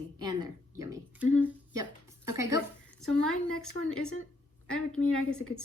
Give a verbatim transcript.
And they're yummy. Mm-hmm. Yep. Okay, go. So my next one isn't, I mean, I guess I could